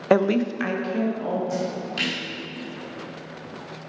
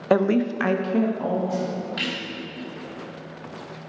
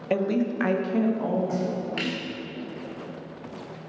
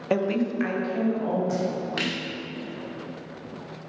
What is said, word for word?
At least I can always